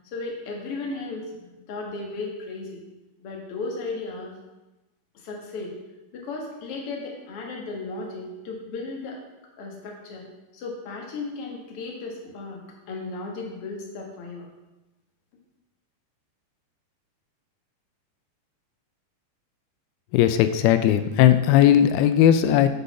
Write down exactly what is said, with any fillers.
So when everyone else thought they were crazy, but those ideas succeed because later they added the logic to build a, a structure. So passion can create the spark and logic builds the fire. Yes, exactly. And I I guess I